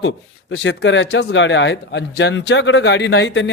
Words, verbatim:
तर शेतकऱ्याच्याच गाड्या आहेत आणि ज्यांच्याकडे गाडी नाही त्यांनी